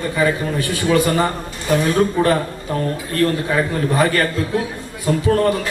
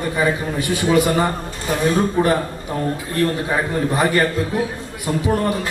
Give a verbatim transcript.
ಕಾರ್ಯಕ್ರಮವನ್ನು ಯಶಸ್ವಿಗೊಳಿಸೋಣ. ತಾವೆಲ್ಲರೂ ಕೂಡ ತಾವು ಈ ಒಂದು ಕಾರ್ಯಕ್ರಮದಲ್ಲಿ ಭಾಗಿಯಾಗಬೇಕು. ಸಂಪೂರ್ಣವಾದ